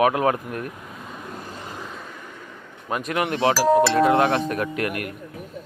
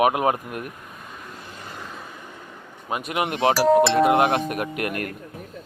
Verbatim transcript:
Bottle పడుతుంది, ఇది మంచిగా ఉంది బాటిల్, ఒక లీటర్ దాకా వస్తాయి గట్టిగా నీళ్ళు.